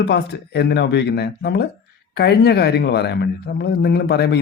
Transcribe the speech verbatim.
Past എന്തിനാ ഉപയോഗിക്കുന്നത്? നമ്മൾ കഴിഞ്ഞ കാര്യങ്ങൾ പറയാൻ വേണ്ടിയിട്ട്. നമ്മൾ എന്തെങ്കിലും പറയുമ്പോൾ